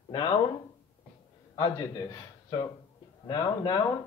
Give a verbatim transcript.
Noun, adjective. So noun, noun,